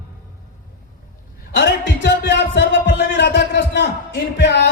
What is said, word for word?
अरे टीचर पे आप सर्वपल्लवी राधाकृष्ण इन पे